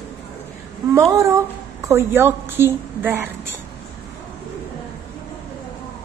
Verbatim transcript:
Moro con gli occhi verdi.